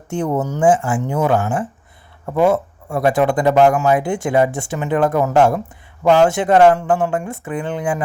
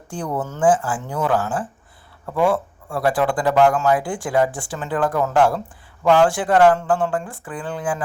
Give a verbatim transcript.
ഇരുപത്തി ഒന്ന് അഞ്ഞൂറാണ്. അപ്പോൾ കച്ചവടത്തിൻ്റെ ഭാഗമായിട്ട് ചില അഡ്ജസ്റ്റ്മെൻറ്റുകളൊക്കെ ഉണ്ടാകും. അപ്പോൾ ആവശ്യക്കാരാണെന്നുണ്ടെങ്കിൽ സ്ക്രീനിൽ ഞാൻ